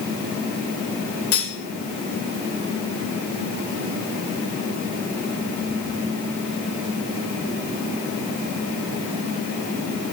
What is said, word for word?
(no speech)